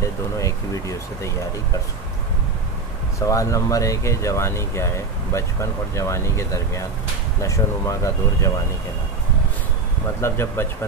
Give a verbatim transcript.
दोनों एक ही वीडियो से तैयारी कर सकते। सवाल नंबर एक है, जवानी क्या है? बचपन और जवानी के दरमियान नशोनुमा का दौर जवानी कहलाता है। मतलब जब बचपन